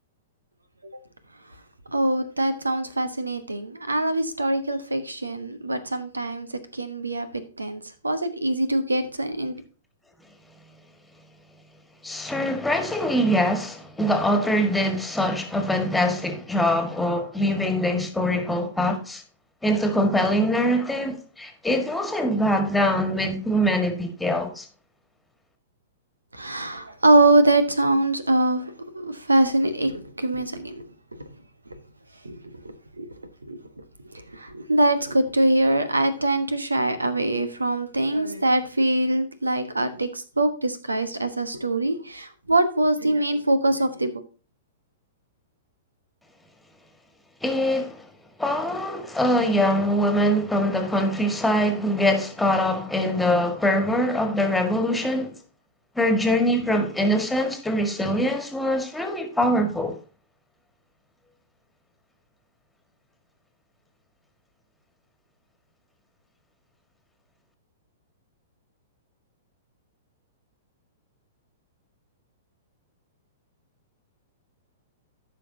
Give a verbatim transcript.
Oh, that sounds fascinating. I love historical fiction, but sometimes it can be a bit tense. Was it easy to get in? Surprisingly, yes. The author did such a fantastic job of weaving the historical facts into compelling narrative. It wasn't bogged down with too many details. Oh, that sounds uh, fascinating. Give me a second. That's good to hear. I tend to shy away from things that feel like a textbook disguised as a story. What was the main focus of the book? It followed a young woman from the countryside who gets caught up in the fervor of the revolution. Her journey from innocence to resilience was really powerful.